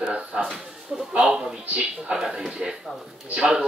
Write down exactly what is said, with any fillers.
プラスさん、青の道、博多行きです。